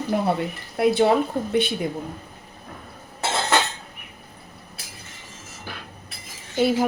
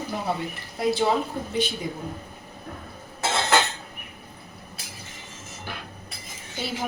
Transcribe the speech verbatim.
শুকনো হবে, তাই জল খুব বেশি দেব না। এইভাবে